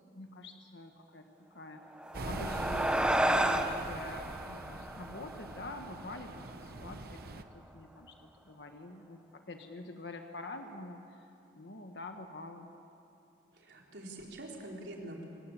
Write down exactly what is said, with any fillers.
Мне кажется, какая-то такая работа, да, бывали такие ситуации, действительно, там что-то говорили. Ну, опять же, люди говорят по-разному, ну да, бывало. То есть сейчас конкретно